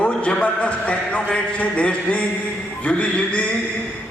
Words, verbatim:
બહુ જબરદસ્ત ટેકનોક્રેટ છે દેશની જુદી જુદી